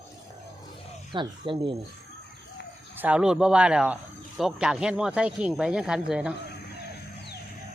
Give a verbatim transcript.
นั่นยังดีนี่สาวรูดบ่ว่าแล้วตกจากเฮ็ดมอไซค์ขิงไปยังคันเสยเนาะ